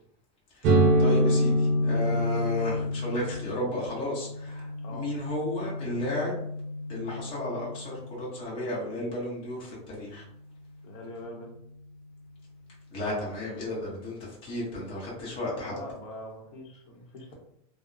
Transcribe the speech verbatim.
طيب يا سيدي، آه ان شاء الله اختيارات بقى خلاص. اه. مين هو اللاعب اللي حصل على اكثر كرات ذهبيه او اللي هي البالون دور في التاريخ؟ غالي ولا ده؟ لا تمام، ايه ده ده بدون تفكير، ده انت ما خدتش وقت لا، حتى. ما مفيش مفيش